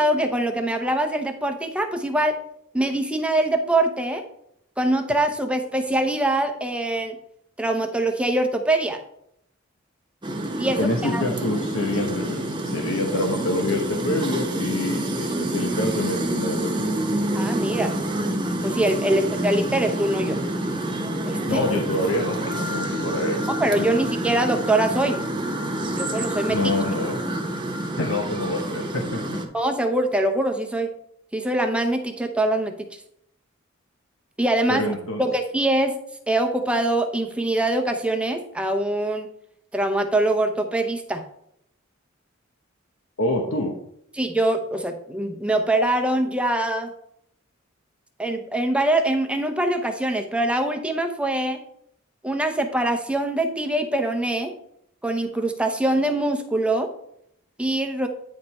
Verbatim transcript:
que con lo que me hablabas del deporte, hija, pues igual, medicina del deporte con otra subespecialidad en traumatología y ortopedia. Y eso en este caso sería, sería traumatología y ortopedia y el caso de... Ah, mira. Pues sí, el, el especialista eres tú, no yo. Este... No, yo todavía no. No, pero yo ni siquiera doctora soy. Yo solo soy metiche. No, no, no. No, seguro, te lo juro, sí soy. Sí soy la más metiche de todas las metiches. Y además, lo que sí es, he ocupado infinidad de ocasiones a un traumatólogo ortopedista. Oh, ¿tú? Sí, yo, o sea, me operaron ya en, en, varias, en, en un par de ocasiones, pero la última fue una separación de tibia y peroné con incrustación de músculo y